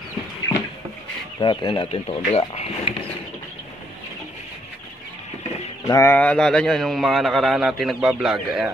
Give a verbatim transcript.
Natin natin to kabila. Naalala nyo yung mga nakaraan natin nagbablog. Ayan.